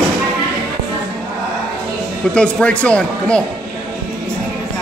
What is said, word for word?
Put those brakes on. Come on.